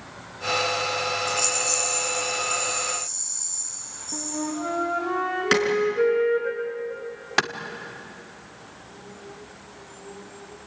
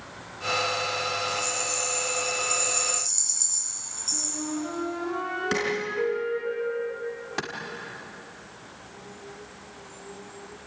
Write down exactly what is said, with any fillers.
(no speech)